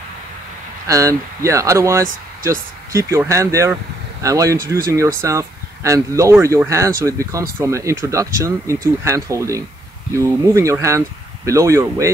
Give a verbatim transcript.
And yeah, otherwise just keep your hand there and while you're introducing yourself, and lower your hand so it becomes from an introduction into hand holding. You moving your hand below your waist.